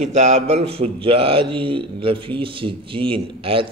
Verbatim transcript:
किताबल फुज्जारी लफ़ी सिज्जीन आयत